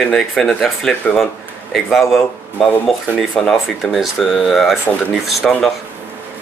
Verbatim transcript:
Ik vind het echt flippen, want ik wou wel, maar we mochten er niet vanaf. Tenminste, hij vond het niet verstandig.